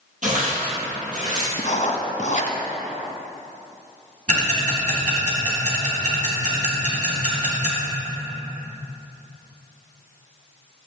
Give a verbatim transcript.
(no speech)